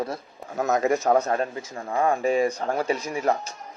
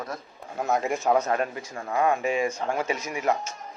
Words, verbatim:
అన్న నాకైతే చాలా సాడ్ అనిపించింది అన్న. అంటే సడన్గా తెలిసింది ఇట్లా